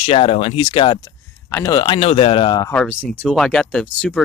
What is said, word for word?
Shadow, and he's got, I know I know that uh, harvesting tool. I got the super